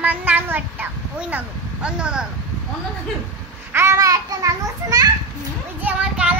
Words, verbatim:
Mandan wata, oi nanu, onno nanu, onno nanu. Ar amar ekta nanu ache na, oi je amar kala